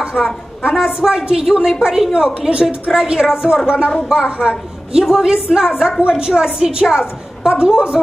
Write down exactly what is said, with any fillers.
А на асфальте юный паренек лежит в крови, разорвана рубаха. Его весна закончилась сейчас под лозунгом